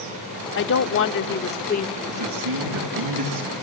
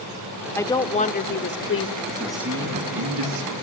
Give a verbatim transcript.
I don't wonder he was pleased. Sim, sim.